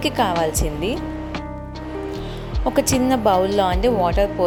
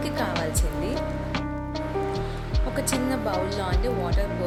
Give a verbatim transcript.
కావాల్సింది ఒక చిన్న బౌల్లో అంటే వాటర్